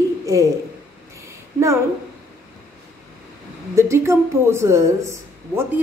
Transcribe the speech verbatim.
A. Now, the decomposers, what the